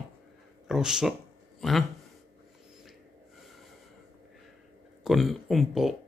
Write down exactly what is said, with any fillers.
rosso, eh? con un po'